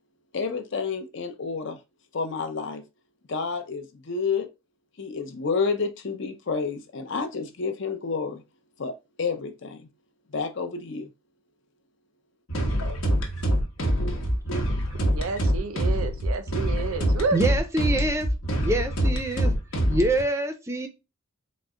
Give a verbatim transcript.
everything in order for my life. God is good. He is worthy to be praised. And I just give him glory for everything. Back over to you. Yes, he is. Yes, he is. Woo! Yes, he is. Yes, he is. Yes, he